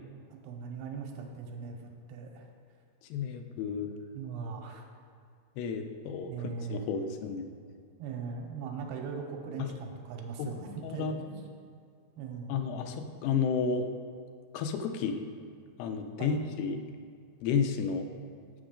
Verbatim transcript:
あと何がありましたって、ジュネーブって。ジュネーブは、えーと、こっちの方ですよね。えー、まあなんかいろいろ国連機関とかありますよね。うん、あの、あそ、あの、加速器、あの、電子、原子の